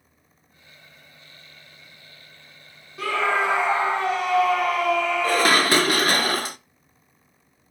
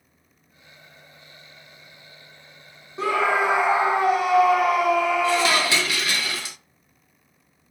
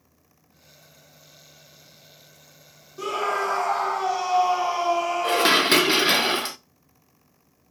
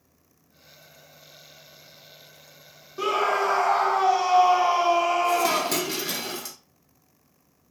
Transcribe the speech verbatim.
(no speech)